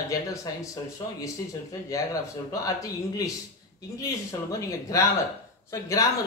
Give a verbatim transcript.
General science சொல்லிட்டோம், history சொல்லிட்டோம், geography சொல்லிட்டோம். அடுத்து இங்கிலீஷ். இங்கிலீஷ் சொல்லும்போது நீங்கள் கிராமர். So grammar